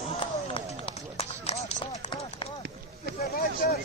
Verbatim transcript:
Bitte weiter!